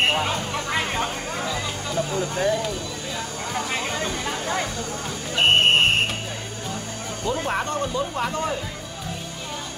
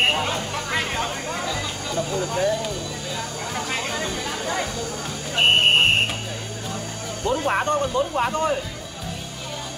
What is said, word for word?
Bốn quả thôi, còn bốn quả thôi.